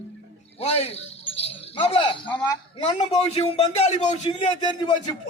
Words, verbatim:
ஓய் மாப்ள மாமா உன் அண்ணன் பௌஷி உன் பங்காளி பௌஷி இதுலயே தெரிஞ்சு போச்சு